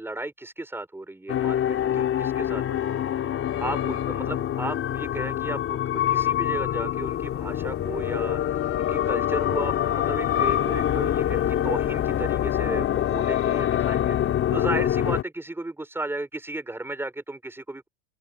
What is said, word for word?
लड़ाई किसके साथ हो रही है, मारपीट क्यों किसके साथ हो रही है। आप उनका मतलब आप ये कहें कि आप किसी भी जगह जाके उनकी भाषा को या उनकी कल्चर को आप मतलब एक ये कहें कि तौहीन की तरीके से बोलेंगे या दिखाएंगे, तो जाहिर सी बात है किसी को भी गुस्सा आ जाएगा। किसी के घर में जाके तुम किसी को भी